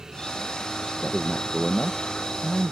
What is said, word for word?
That is not cool enough.